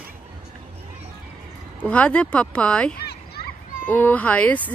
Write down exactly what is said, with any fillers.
وهذا باباي وهاي